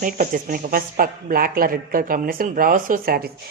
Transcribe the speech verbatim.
Night purchase பண்ணிக்கோ. First பார்க்க பிளாக்ல red colour combination brasso saris.